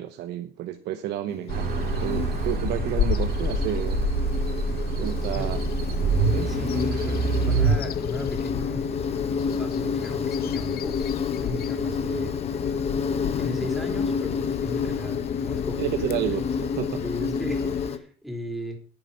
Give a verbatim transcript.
O sea, a mí, por, por ese lado a mí me encanta. ¿Tú, tú practicas algún deporte? ¿Hace, ¿Te gusta? Sí, cuando era, cuando era pequeño, o sea, primero que se hacía un poco, muchas veces. Tiene seis años, pero no tiene nada. Tiene que hacer algo. Sí. Y